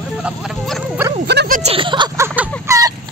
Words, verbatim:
Bener-bener pecah.